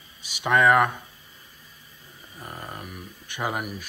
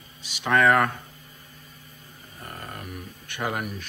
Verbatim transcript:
Steyr um, challenge